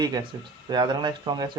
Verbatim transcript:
weak acid. तो याद रखना स्ट्रॉन्ग एसिड